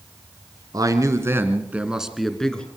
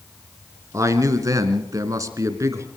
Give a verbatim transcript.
I knew then there must be a big